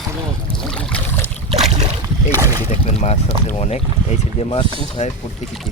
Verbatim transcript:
এই সাইডে দেখবেন মাছ আছে অনেক, এই সাইডে মাছ উঠায় প্রত্যেকে